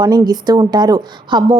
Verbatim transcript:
Warning ఇస్తూ ఉంటారు. అమ్మో